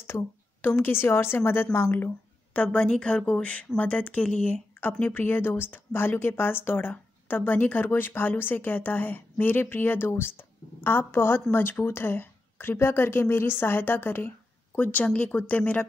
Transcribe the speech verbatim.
हो, तुम किसी और से मदद मांग लो। तब बनी खरगोश मदद के लिए अपने प्रिय दोस्त भालू के पास दौड़ा। तब बनी खरगोश भालू से कहता है, मेरे प्रिय दोस्त, आप बहुत मजबूत है, कृपया करके मेरी सहायता करें। कुछ जंगली कुत्ते मेरा